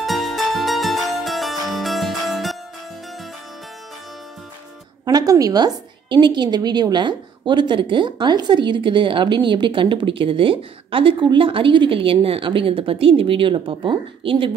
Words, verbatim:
வணக்கம் வியூவர்ஸ், இன்னைக்கு இந்த வீடியோவில் ஒருத்தருக்கு அல்சர் இருக்குது அப்படின்னு எப்படி கண்டுபிடிக்கிறது, அதுக்கு உள்ள அறிகுறிகள் என்ன அப்படிங்கிறத பற்றி இந்த வீடியோவில் பார்ப்போம். இந்த